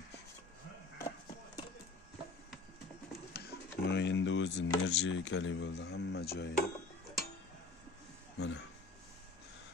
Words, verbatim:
Buni endi o'zi nerjikali bo'ldi hamma joyi. Mana